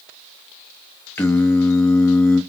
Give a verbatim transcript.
Do